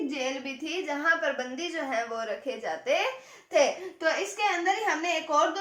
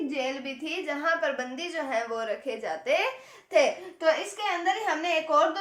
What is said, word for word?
Jail भी थी जहां पर बंदी जो है वो रखे जाते थे। तो इसके अंदर ही हमने एक और